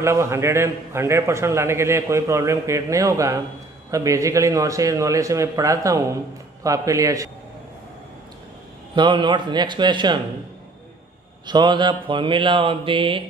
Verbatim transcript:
मतलब hundred and hundred percent लाने के लिए कोई प्रॉब्लम क्रिएट नहीं होगा, तो बेसिकली नॉलेज नॉलेज से मैं पढ़ाता हूँ तो आपके लिए अच्छा। Now not next question, so the formula of the